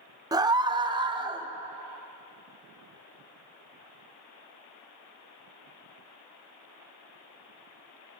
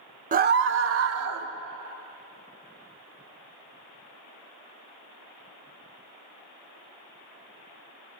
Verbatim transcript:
(no speech)